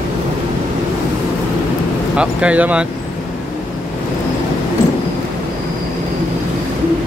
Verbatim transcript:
好，开始咱们。